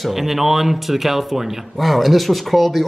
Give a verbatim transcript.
So. And then on to the California. Wow, and this was called the